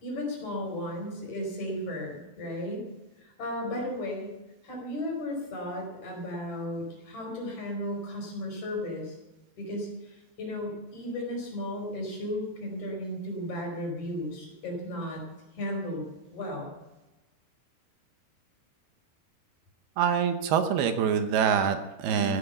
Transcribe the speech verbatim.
Even small ones is safer, right? Uh, by the way, have you ever thought about how to handle customer service? Because, you know, even a small issue can turn into bad reviews if not handled well. I totally agree with that. And